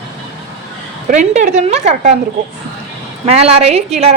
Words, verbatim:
ரெண்டு எடுத்தோம்னா கரெக்டாக இருந்திருக்கும். மேலே அரை கீழே